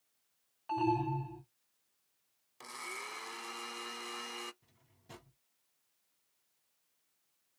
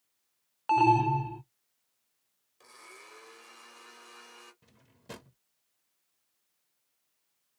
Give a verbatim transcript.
(no speech)